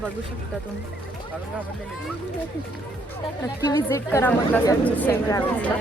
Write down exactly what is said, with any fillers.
बघू शकता तुम्ही, नक्की विजिट करा म्हटलं